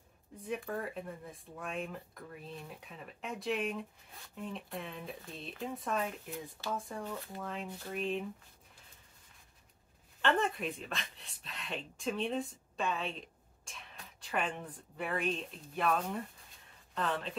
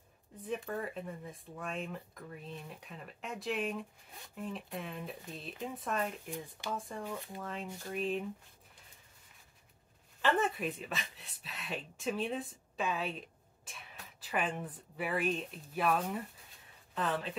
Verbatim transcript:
zipper, and then this lime green kind of edging, and the inside is also lime green. I'm not crazy about this bag. To me, this bag t trends very young. Um, I think